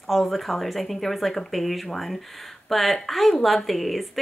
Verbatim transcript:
all of the colors. I think there was like a beige one, but I love these.